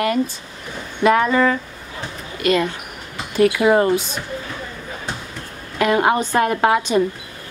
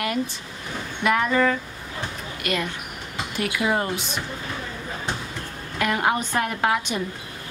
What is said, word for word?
And leather, yeah, thick rolls. And outside button.